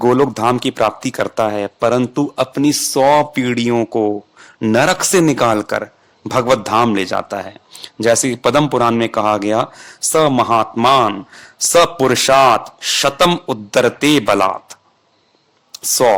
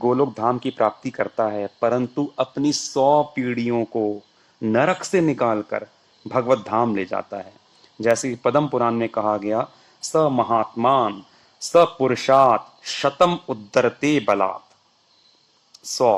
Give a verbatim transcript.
गोलोक धाम की प्राप्ति करता है, परंतु अपनी सौ पीढ़ियों को नरक से निकालकर भगवत धाम ले जाता है। जैसे कि पद्म पुराण में कहा गया, स महात्मान स पुरुषात शतम उद्धरते बलात्। सौ